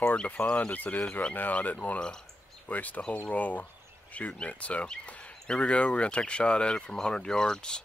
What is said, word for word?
hard to find as it is right now, I didn't want to waste the whole roll shooting it. So here we go. We're going to take a shot at it from one hundred yards.